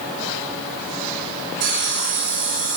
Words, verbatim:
(no speech)